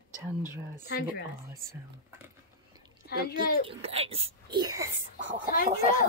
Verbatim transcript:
Tandra's so awesome. Tundra, look at you guys. Yes. Oh. Tundra